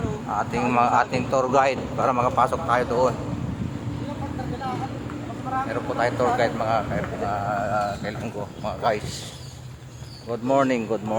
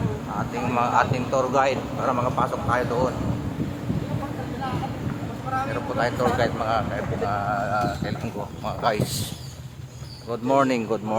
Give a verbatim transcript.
Ating mga ating tour guide para makapasok tayo doon. Meron po tayong tour guide mga mga kailan ko, mga guys. Good morning, good morning.